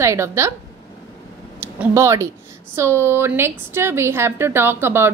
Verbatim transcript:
side of the body. So next we have to talk about